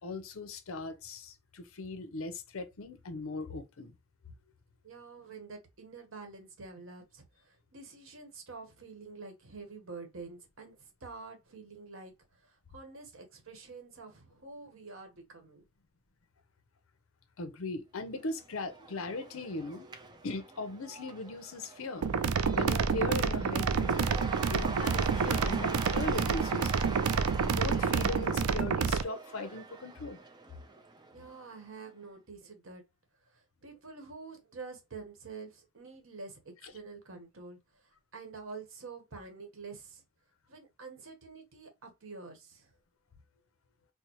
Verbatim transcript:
also starts to feel less threatening and more open. Yeah, when that inner balance develops, decisions stop feeling like heavy burdens and start feeling like honest expressions of who we are becoming. Agree. And because cra- clarity, you know, obviously reduces fear. When you're clear in your head, fear reduces. Both freedom and security stop fighting for control. Yeah, I have noticed that people who trust themselves need less external control and also panic less when uncertainty appears.